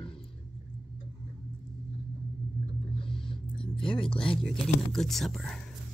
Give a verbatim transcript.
I'm very glad you're getting a good supper.